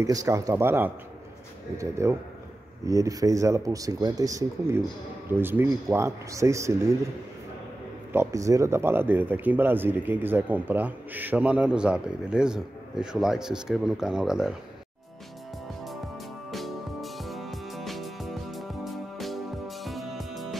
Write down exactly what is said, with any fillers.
Esse carro tá barato, entendeu? E ele fez ela por cinquenta e cinco mil. dois mil e quatro, seis cilindros, topzera da baladeira. Tá aqui em Brasília. Quem quiser comprar, chama no zap aí, beleza? Deixa o like, se inscreva no canal, galera.